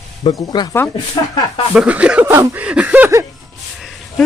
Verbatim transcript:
Beku Craft Farm. Beku Craft Farm.